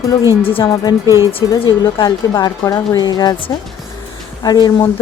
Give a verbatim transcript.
গুলো গেঞ্জি জামা প্যান্ট পেয়েছিল, যেগুলো কালকে বার করা হয়ে গেছে। আর এর মধ্যে